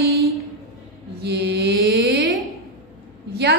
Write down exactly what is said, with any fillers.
ये यल